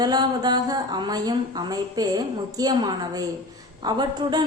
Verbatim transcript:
முதலாவதாக அமையும் அமைப்பே முக்கியமானவை. அவற்றுடன்